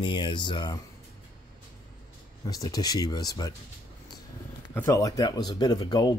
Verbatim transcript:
as uh, as the Toshibas, but I felt like that was a bit of a gold